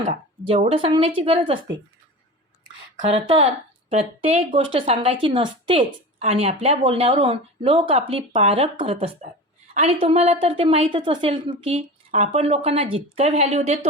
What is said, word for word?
सांगा, जेवढं सांगण्याची गरज असते. खरं तर प्रत्येक गोष्ट सांगायची नसतेच आणि आपल्या बोलण्यावरून लोक आपली पारख करत असतात. आणि तुम्हाला तर ते माहीतच असेल की आपण लोकांना जितकं व्हॅल्यू देतो